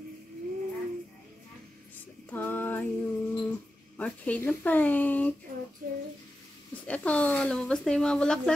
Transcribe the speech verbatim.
tayo. Arcade na pink. Tapos eto, lumabas na yung mga bulaklak.